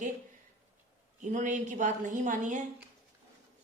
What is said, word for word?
इन्होंने इनकी बात नहीं मानी है।